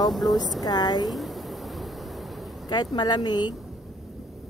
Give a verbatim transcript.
Blue sky. Kahit malamig,